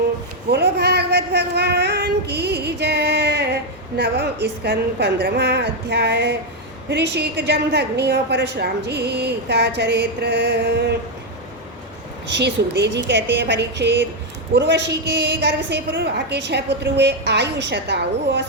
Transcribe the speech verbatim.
बोलो भागवत भगवान की जय। नवम स्कंद पंद्रहवा अध्याय। ऋषिक जमदग्नि और परशुराम जी का चरित्र। श्री सुखदेव जी कहते हैं, परीक्षित, उर्वशी के गर्भ से पूर्वा के छह पुत्र हुए, आयु शतायु और